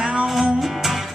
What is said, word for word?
down.